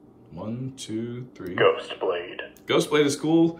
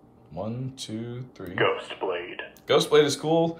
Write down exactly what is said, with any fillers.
One, two, three. Ghost Blade. Ghost Blade is cool.